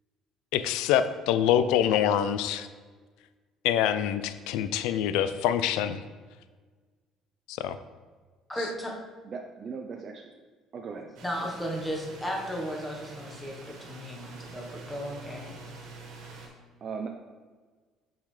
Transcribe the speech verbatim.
accept the local norms and continue to function. So. Chris, that, you know, that's actually, I'll go ahead. No, I was going to just, afterwards, I was just going to see if Chris wanted to go, but go ahead. Um,